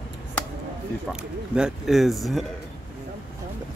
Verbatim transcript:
FIFA. That is